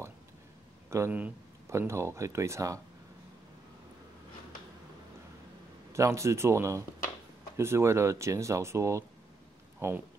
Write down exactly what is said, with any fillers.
跟喷头可以对插。这样制作呢，就是为了减少说，哦，